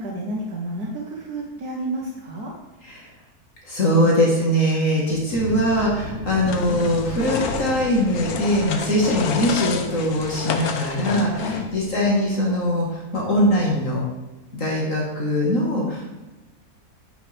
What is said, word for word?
中で何か学ぶ工夫ってありますか？そうですね、実はあのフルタイムで正社員で仕事をしながら、実際にその、まあ、オンラインの大学の